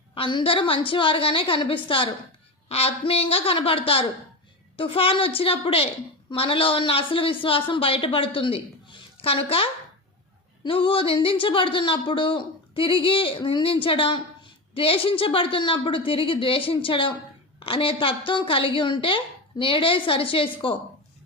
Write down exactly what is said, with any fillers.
అందరూ మంచివారుగానే కనిపిస్తారు, ఆత్మీయంగా కనపడతారు. తుఫాను వచ్చినప్పుడే మనలో ఉన్న అసలు విశ్వాసం బయటపడుతుంది. కనుక నువ్వు నిందించబడుతున్నప్పుడు తిరిగి నిందించడం, ద్వేషించబడుతున్నప్పుడు తిరిగి ద్వేషించడం అనే తత్వం కలిగి ఉంటే నేడే సరిచేసుకో.